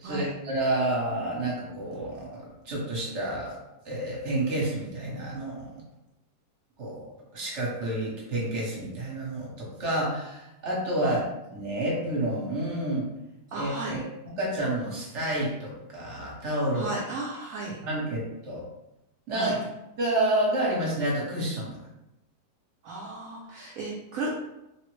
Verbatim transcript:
それかはい。ら、なんかこう、ちょっとした、えーペンケースみたいな、あの、こう、四角いペンケースみたいなのとか、あとはね、エプロン、あ、はい。えー赤ちゃんのスタイとか、タオル、はい。あ、はい。ブランケットなんはい。かがありますね。あとクッションとか。ああ、え、くる